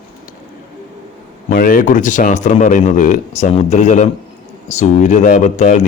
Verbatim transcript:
മഴയെക്കുറിച്ച് ശാസ്ത്രം പറയുന്നത് സമുദ്രജലം സൂര്യതാപത്താൽ